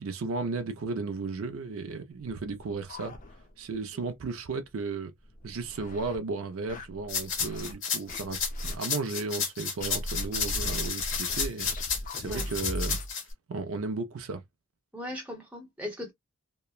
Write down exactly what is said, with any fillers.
il est souvent amené à découvrir des nouveaux jeux et il nous fait découvrir ça. C'est souvent plus chouette que juste se voir et boire un verre, tu vois. On peut du coup faire un, à manger, on se fait une soirée entre nous, on joue aux jeux de société. Et c'est vrai que on, on aime beaucoup ça. Ouais, je comprends. Est-ce que